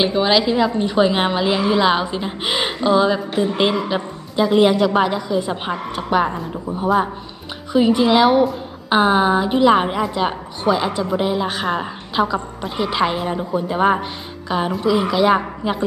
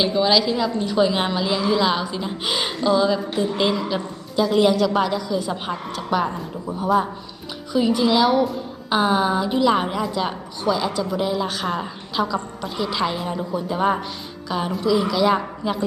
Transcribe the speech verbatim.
ก็ว่าได้ที่แบบมีควายงามมาเลี้ยงอยู่ลาวสินะเออแบบตื่นเต้นแบบอยากเลี้ยงจากบ้านจะเคยสัมผัสจากบ้านนะทุกคนเพราะว่าคือจริงๆแล้วอ่าอยู่ลาวเนี่ยอาจจะควายอาจจะบ่ได้ราคาเท่ากับประเทศไทยนะทุกคนแต่ว่าการน้องตัวเองก็อยากอยาก